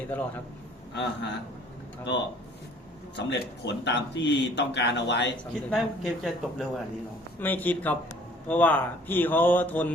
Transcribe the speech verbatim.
ตลอดครับอ่าฮะก็สำเร็จผลตามที่ต้องการเอาไว้คิดไหมเกมจะจบเร็วขนาดนี้เนาะไม่คิดครับเพราะว่าพี่เขาทน